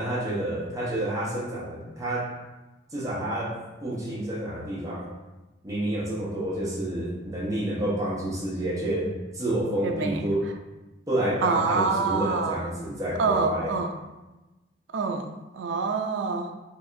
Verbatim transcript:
他觉得他觉得他生长的他至少他父亲生长的地方，明明有这么多就是能力能够帮助世界，却自我封闭，不不来帮他的族人这样子在国外。嗯嗯嗯哦。